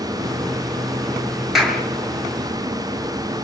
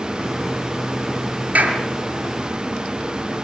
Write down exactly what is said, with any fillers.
(no speech)